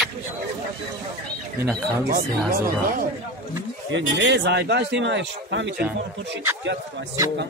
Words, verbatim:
اینا کاوی سه هزار. یه نه زایباش دیماش. همین تلفن پرشید جات واسه کام.